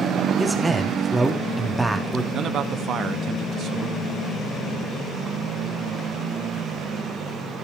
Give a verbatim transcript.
His head, throat, and back were none about the fire attempted to swim.